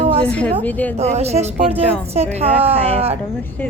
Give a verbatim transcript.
শেষ পর্যায়ে হচ্ছে খাওয়া